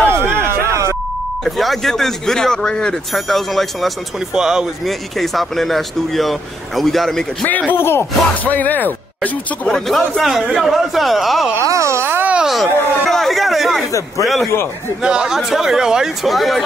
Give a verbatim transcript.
If y'all get this video right here to ten thousand likes in less than twenty-four hours, me and E K's hopping in that studio, and we gotta make a track. Me and Boo going box right now. You took about a glove time. You got glove time. Oh, oh, oh. He gotta, he gotta break you up. Nah, I told you, yo, why you talking like